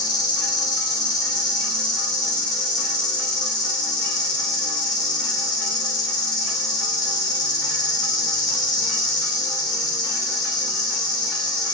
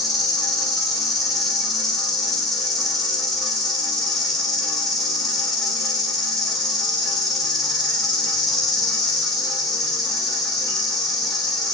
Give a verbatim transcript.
(no speech)